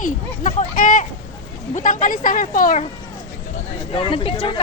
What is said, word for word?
Nako, eh, butang kali sa her four. Nagpicture ka.